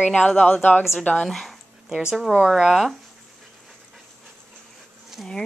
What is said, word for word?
Now that all the dogs are done, there's Aurora. There's